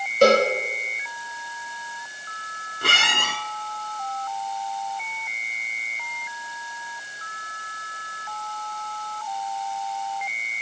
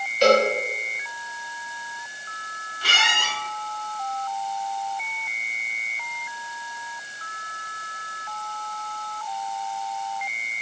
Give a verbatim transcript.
(no speech)